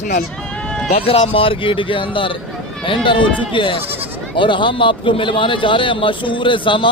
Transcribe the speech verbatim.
बकरा मार्केट के अंदर एंटर हो चुकी है और हम आपको मिलवाने जा रहे हैं मशहूर सामान।